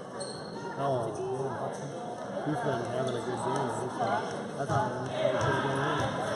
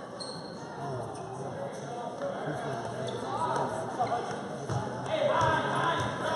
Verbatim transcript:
Oh, Houston having a good game. That's